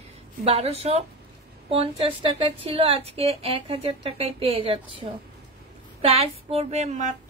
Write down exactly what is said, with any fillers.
বারোশো পঞ্চাশ টাকা ছিল, আজকে এক হাজার টাকায় পেয়ে যাচ্ছ। প্রাইস পড়বে মাত্র